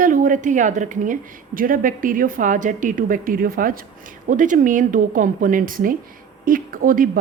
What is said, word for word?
ਗੱਲ ਹੋਰ ਇੱਥੇ ਯਾਦ ਰੱਖਣੀ ਹੈ, ਜਿਹੜਾ ਬੈਕਟੀਰੀਓਫਾਜ ਹੈ ਟੀ ਟੂ ਬੈਕਟੀਰੀਓਫਾਜ, ਉਹਦੇ 'ਚ ਮੇਨ ਦੋ ਕੰਪੋਨੈਂਟਸ ਨੇ। ਇੱਕ ਉਹਦੀ